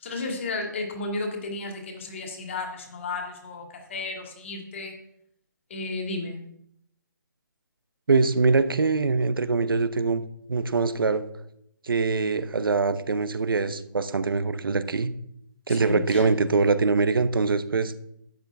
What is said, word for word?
O sea, no sé si era el, el, como el miedo que tenías de que no sabías si darles o no darles, o qué hacer, o si irte. Eh, dime. Pues mira que, entre comillas, yo tengo mucho más claro que allá el tema de seguridad es bastante mejor que el de aquí, que el de Sí. prácticamente toda Latinoamérica. Entonces, pues